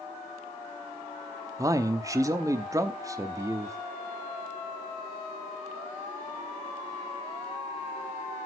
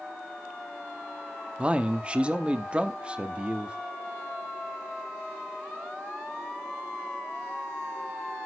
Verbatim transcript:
"Fine, she's only drunk," said the youth.